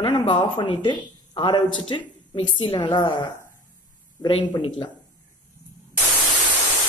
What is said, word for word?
நம்ம ஆஃப் பண்ணிட்டு ஆற வச்சுட்டு மிக்சியில் நல்லா கிரைண்ட் பண்ணிக்கலாம்.